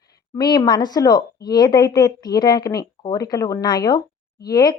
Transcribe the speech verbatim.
మీ మనసులో ఏదైతే తీరని కోరికలు ఉన్నాయో, ఏ